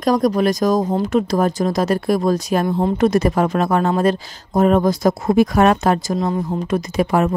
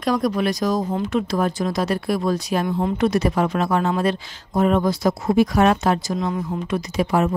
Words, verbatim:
আমাকে বলেছে ও home tour দেওয়ার জন্য। তাদেরকে বলছি আমি হোম ট্যুর দিতে পারবো না, কারণ আমাদের ঘরের অবস্থা খুবই খারাপ, তার জন্য আমি হোম ট্যুর দিতে পারবো